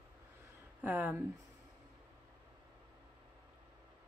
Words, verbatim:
Um,